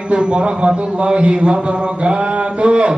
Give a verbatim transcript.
Warahmatullahi wabarakatuh.